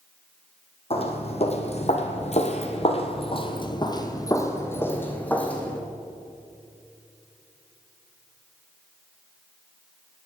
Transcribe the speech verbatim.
(no speech)